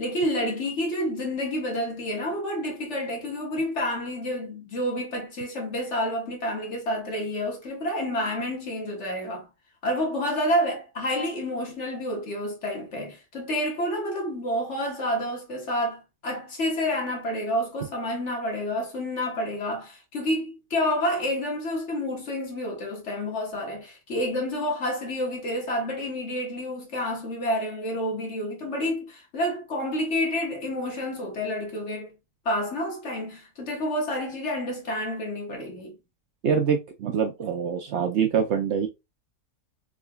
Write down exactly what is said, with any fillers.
लेकिन लड़की की जो जिंदगी बदलती है ना वो बहुत डिफिकल्ट है, क्योंकि वो पूरी फैमिली जो जो भी पच्चीस छब्बीस साल वो अपनी फैमिली के साथ रही है, उसके लिए पूरा एनवायरनमेंट चेंज हो जाएगा। और वो बहुत ज्यादा हाईली इमोशनल भी होती है उस टाइम पे। तो तेरे को ना मतलब बहुत ज्यादा उसके साथ अच्छे से रहना पड़ेगा, उसको समझना पड़ेगा, सुनना पड़ेगा। क्योंकि क्या होगा, एकदम से उसके मूड स्विंग्स भी होते हैं उस टाइम बहुत सारे, कि एकदम से वो हंस रही होगी तेरे साथ बट इमीडिएटली उसके आंसू भी बह रहे होंगे, रो भी रही होगी। तो बड़ी मतलब कॉम्प्लिकेटेड इमोशंस होते हैं लड़कियों के पास ना उस टाइम। तो तेरे को वो सारी चीजें अंडरस्टैंड करनी पड़ेगी। यार देख, मतलब अ, शादी का फंडा ही